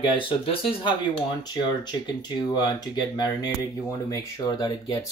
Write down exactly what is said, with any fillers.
Guys, so this is how you want your chicken to uh, to get marinated. You want to make sure that it gets